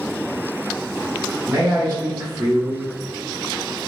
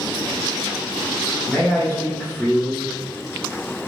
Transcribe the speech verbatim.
May I speak freely?